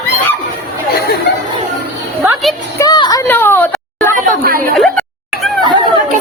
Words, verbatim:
Bakit ka, ano? Wala ka pabili.